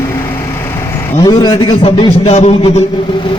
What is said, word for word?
Ayur sub ഡിവിഷന്റെ ആഭിമുഖ്യത്തിൽ